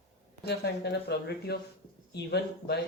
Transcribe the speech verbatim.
I find the probability of even by